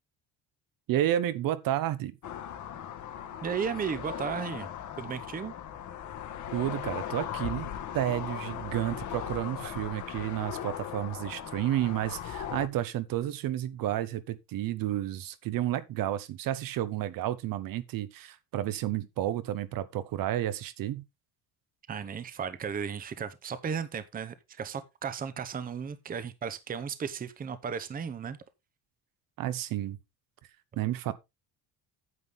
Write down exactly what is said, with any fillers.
E aí, amigo, boa tarde. E aí, amigo, boa tarde. Tudo bem contigo? Tudo, cara. Tô aqui no tédio gigante procurando um filme aqui nas plataformas de streaming, mas ai, tô achando todos os filmes iguais, repetidos. Queria um legal assim. Você assistiu algum legal ultimamente para ver se eu me empolgo também para procurar e assistir? Ah, nem fale, que às vezes a gente fica só perdendo tempo, né? Fica só caçando, caçando um que a gente parece que é um específico e não aparece nenhum, né? Ai, sim. Nem me fala.